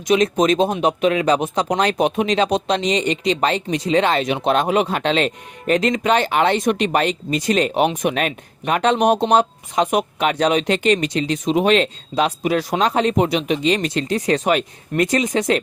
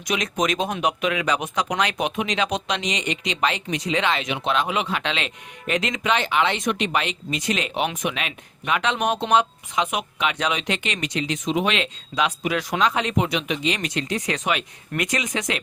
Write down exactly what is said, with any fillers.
আঞ্চলিক পরিবহন দপ্তরের ব্যবস্থাপনায় পথ নিরাপত্তা নিয়ে একটি বাইক মিছিলের আয়োজন করা হলো ঘাটালে। এদিন প্রায় আড়াইশোটি বাইক মিছিলে অংশ নেন। ঘাটাল মহকুমা শাসক কার্যালয় থেকে মিছিলটি শুরু হয়ে দাসপুরের সোনাখালী পর্যন্ত গিয়ে মিছিলটি শেষ হয়। মিছিল শেষে